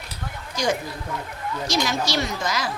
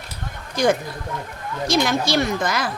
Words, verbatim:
จืดจิ้มน้ำจิ้มตัว